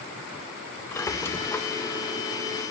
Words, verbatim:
(no speech)